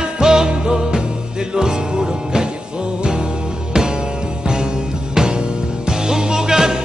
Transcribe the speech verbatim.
Fondo del oscuro callejón, un Bugatti